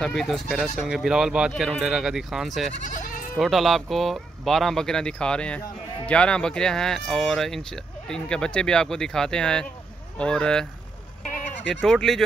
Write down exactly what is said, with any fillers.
सभी दोस्त कह रहे से होंगे। बिलावल बात कर रहा हूँ डेरा गदी खान से। टोटल आपको बारह बकरियाँ दिखा रहे हैं, ग्यारह बकरियाँ हैं और इन इनके बच्चे भी आपको दिखाते हैं। और ये टोटली जो